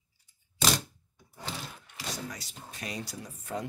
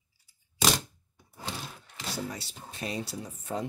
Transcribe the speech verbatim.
Some nice paint in the front.